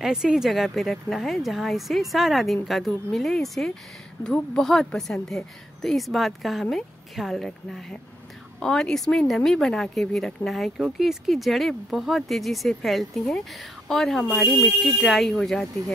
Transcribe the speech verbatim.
ऐसे ही जगह पे रखना है जहाँ इसे सारा दिन का धूप मिले। इसे धूप बहुत पसंद है, तो इस बात का हमें ख्याल रखना है। और इसमें नमी बना के भी रखना है, क्योंकि इसकी जड़ें बहुत तेज़ी से फैलती हैं और हमारी मिट्टी ड्राई हो जाती है।